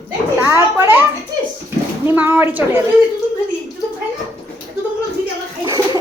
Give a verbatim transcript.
তারপরে উনি মামা বাড়ি চলে যাবে।